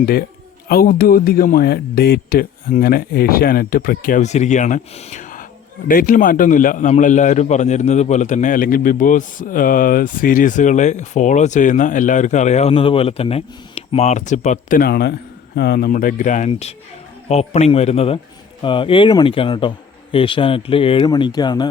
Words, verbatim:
ൻ്റെ ഔദ്യോഗികമായ ഡേറ്റ് അങ്ങനെ ഏഷ്യാനെറ്റ് പ്രഖ്യാപിച്ചിരിക്കുകയാണ്. ഡേറ്റിൽ മാറ്റമൊന്നുമില്ല. നമ്മളെല്ലാവരും പറഞ്ഞിരുന്നത് പോലെ തന്നെ, അല്ലെങ്കിൽ ബിഗ് ബോസ് സീരീസുകളെ ഫോളോ ചെയ്യുന്ന എല്ലാവർക്കും അറിയാവുന്നത് പോലെ തന്നെ മാർച്ച് പത്തിനാണ് നമ്മുടെ ഗ്രാൻഡ് ഓപ്പണിംഗ് വരുന്നത്. ഏഴ് മണിക്കാണ് കേട്ടോ, ഏഷ്യാനെറ്റിൽ ഏഴ് മണിക്കാണ്